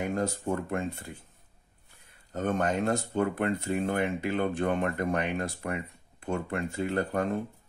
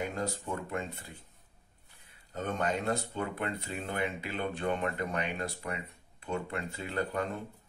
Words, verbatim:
Minus four point three. હવે minus four point થ્રીનો antilog જોવા માટે minus point four point three લખવાનું,